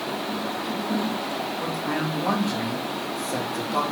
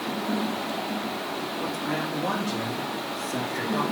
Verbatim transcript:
Und einem Wandel, sagte Gott.